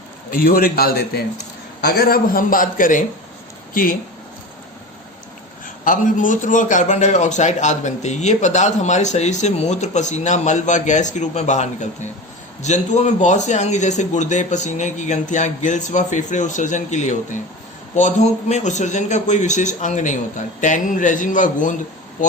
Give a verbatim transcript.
Uric डाल देते हैं। अगर अब हम बात करें कि अब मूत्र व कार्बन डाइऑक्साइड आदि बनते हैं, ये पदार्थ हमारे शरीर से मूत्र, पसीना, मल व गैस के रूप में बाहर निकलते हैं। जंतुओं में बहुत से अंग जैसे गुर्दे, पसीने की ग्रंथियां, गिल्स व फेफड़े उत्सर्जन के लिए होते हैं। पौधों में उत्सर्जन का कोई विशेष अंग नहीं होता। टैनिन, रेजिन व गोंद